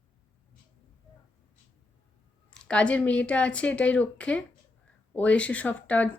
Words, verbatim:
কাজের মেয়েটা আছে এটাই রক্ষে, ও এসে সবটা